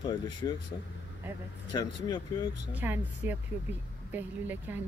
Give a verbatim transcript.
paylaşıyor yoksa? Evet. Kendisi mi yapıyor yoksa? Kendisi yapıyor. Bir Behlül'e kendisi.